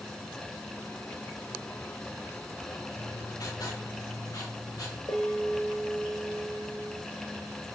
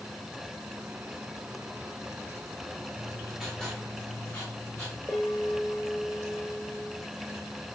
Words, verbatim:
(no speech)